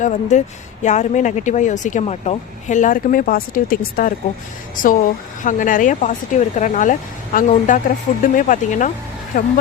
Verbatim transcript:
வந்து யாருமே நெகட்டிவாக யோசிக்க மாட்டோம், எல்லாருக்குமே பாசிட்டிவ் திங்ஸ் தான் இருக்கும். ஸோ அங்கே நிறைய பாசிட்டிவ் இருக்கிறனால அங்கே உண்டாக்குற ஃபுட்டுமே பார்த்திங்கன்னா ரொம்ப